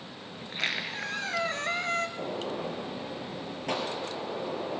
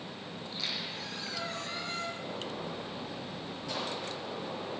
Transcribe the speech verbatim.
(no speech)